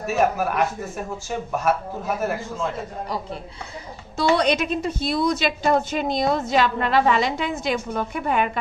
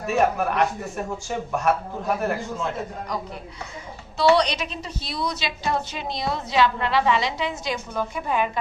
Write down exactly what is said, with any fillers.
আপনার আসতেছে হচ্ছে বাহাত্তর হাজার একশো নয় টাকা। ওকে, তো এটা কিন্তু হিউজ একটা হচ্ছে নিউজ যে আপনারা ভ্যালেন্টাইন্স ডে উপলক্ষে ভাইয়ার